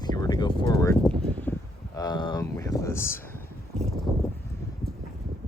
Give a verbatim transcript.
If you were to go forward, um, we have this